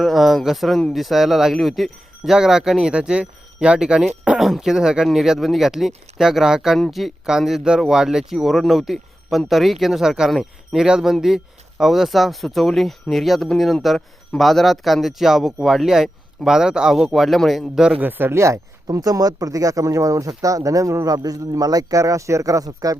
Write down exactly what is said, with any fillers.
घसरण दिसायला लागली होती. ज्या ग्राहकांनी हिताचे या ठिकाणी केंद्र सरकारने निर्यात बंदी घातली त्या ग्राहकांची कांद्याचे दर वाढल्याची ओरड नव्हती, पण तरीही केंद्र सरकारने निर्यात बंदी अवदसा सुचवली. निर्यात बंदीनंतर बाजारात कांद्याची आवक वाढली आहे. बाजारात आवक वाढल्यामुळे दर घसरली आहे. तुमचं मत प्रतिक्रिया कमेंटच्या माध्यमातून शकता. धन्यवाद. अपडेट मला लाईक करा, शेअर करा, सबस्क्राईब